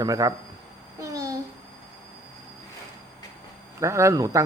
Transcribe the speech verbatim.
ใช่ไหมครับไม่มีแล้วแล้วหนูตั้ง